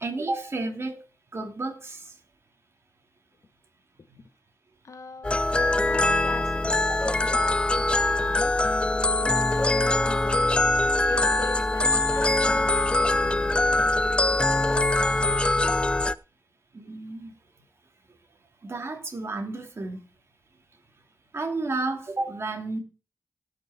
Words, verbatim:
Any favorite cookbooks? Uh, classic Raja Amchara and Discoveries by Anjali Dasgupta. Mm, that's wonderful. I love when